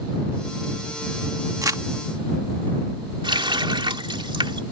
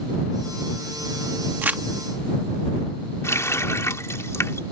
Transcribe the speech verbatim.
(no speech)